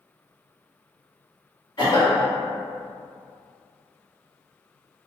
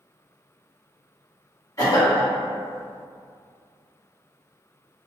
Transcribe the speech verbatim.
(no speech)